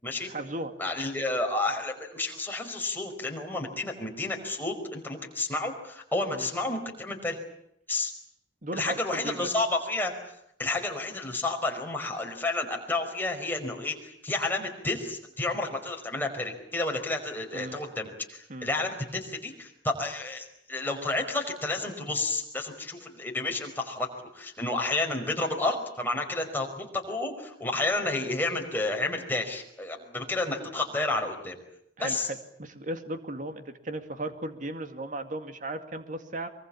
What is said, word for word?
ماشي، حفظوها. مع ال آآ مش حفظ حفظ الصوت، لإن هم مدّينك مدّينك صوت أنت ممكن تسمعه، أول ما تسمعه ممكن تعمل parry بس. دول الحاجة حاجتين الوحيدة اللي جدًا. صعبة فيها الحاجة الوحيدة اللي صعبة اللي هم ح اللي فعلًا أبدعوا فيها هي إنه إيه، في علامة death دي عمرك ما هتقدر تعملها parry كده والّا كده هت إمم. هتاخد damage. اللي إمم. هي علامة الdeath دي ط آآ لو طلعت لك أنت لازم تبُص، لازم تشوف الanimation بتاع حركته، لإنه أحيانًا بيضرب الأرض فمعناها كده أنت هتنط فوقه، وأحيانًا هي هيعمل ت هيعمل dash بكده إنك تضغط دايرة على قدّام، حلو، بس. حلو. بس د يا اسطى دول كلّهم أنت بتتكلم في hardcore gamers اللي هم عندهم مش عارف كام plus ساعة.